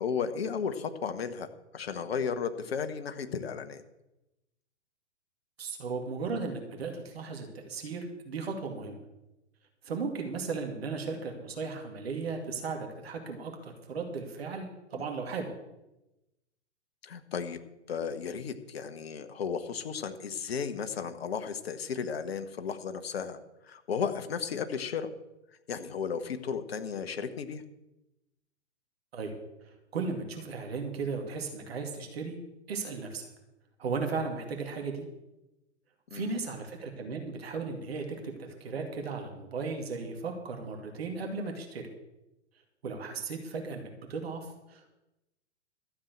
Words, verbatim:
هو إيه أول خطوة أعملها عشان أغيّر رَد فعلي ناحية الإعلانات؟ بس هو بمجرد إنك بدأت تلاحظ التأثير دي خطوة مهمة. فممكن مثلا إن أنا أشاركك نصايح عملية تساعدك تتحكم أكتر في رد الفعل، طبعا لو حابب. طيب آه، يا ريت يعني هو خصوصًا إزاي مثلًا ألاحظ تأثير الإعلان في اللحظة نفسها وأوقّف نفسي قبل الشرا؟ يعني هو لو في طرق تانية شاركني بيها. طيب، كل ما تشوف إعلان كده وتحس إنك عايز تشتري، اسأل نفسك، هو أنا فعلا محتاج الحاجة دي؟ في ناس إمم. على فكرة كمان بتحاول إن هي تكتب تذكيرات كده على الموبايل زي فكر مرتين قبل ما تشتري. ولو حسيت فجأة إنك بتضعف